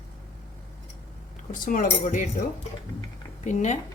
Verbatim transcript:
കുറച്ച് മുളക് പൊടി ഇട്ടു. പിന്നെ